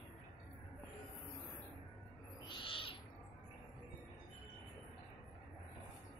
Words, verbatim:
(no speech)